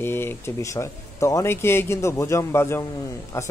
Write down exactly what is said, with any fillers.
এই একটা বিষয়। তো অনেকেই কিন্তু বোজম বাজম